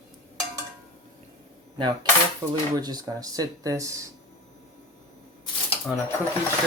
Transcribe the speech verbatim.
Now carefully we're just going to sit this on a cookie tray.